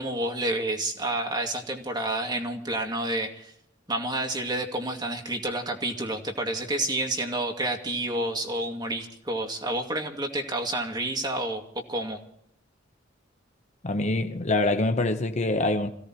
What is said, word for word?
¿Cómo vos le ves a, a esas temporadas en un plano de, vamos a decirle, de cómo están escritos los capítulos? ¿Te parece que siguen siendo creativos o humorísticos? ¿A vos, por ejemplo, te causan risa o, o cómo? A mí, la verdad que me parece que hay un,